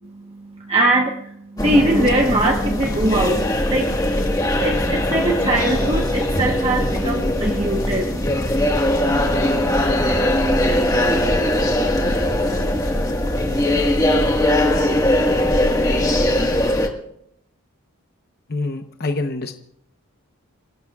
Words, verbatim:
And they even wear masks if they go out. Like it's it's like a childhood itself has become polluted. Mm, I can understand.